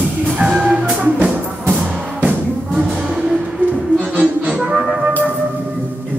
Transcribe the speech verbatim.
(no speech)